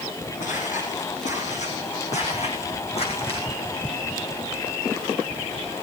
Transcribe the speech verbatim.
(no speech)